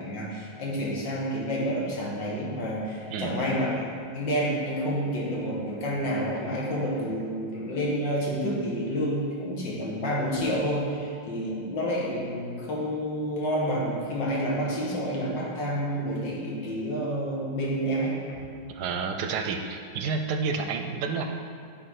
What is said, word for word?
à, anh chuyển sang cái ngành bất động sản này mà Ừm. chẳng may mà anh đen anh không kiếm được một cái căn nào mà anh không được lên, ơ, chính thức thì lương cũng chỉ tầm ba bốn triệu thôi, thì nó lại không ngon bằng khi mà anh làm bác sĩ xong anh làm part-time với lại cái, ơ, bên em ấy. Ờ, thực ra thì ý là tất nhiên là anh vẫn là